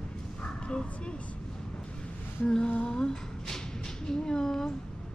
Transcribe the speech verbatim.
Где здесь? Да. Да.